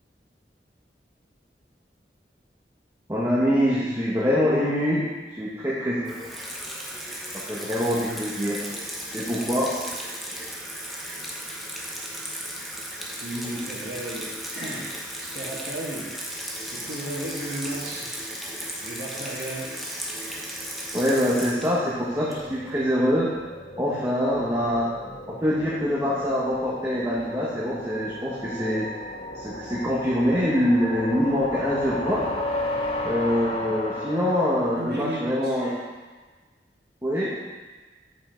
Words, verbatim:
Mon ami, je suis vraiment ému, je suis très très... Ça fait vraiment du plaisir. C'est pourquoi Ouais, ben, c'est ça, c'est pour ça que je suis très heureux. Enfin, on a, on peut dire que le Barça a remporté la Liga, c'est bon, c'est- je pense que c'est c'est- c'est confirmé. Il, il nous manque un seul point. Euh, sinon, euh, le match vraiment. Oui,